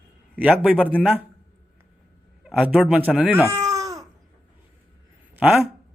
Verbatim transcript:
ಯಾಕೆ ಬೈಬಾರ್ದು ನಿನ್ನ? ಅಷ್ಟು ದೊಡ್ಡ ಮನುಷ್ಯನ ನೀನು? ಹಾಂ